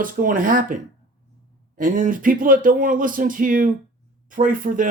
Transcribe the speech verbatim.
what's going to happen. And then the people that don't want to listen to you, pray for them.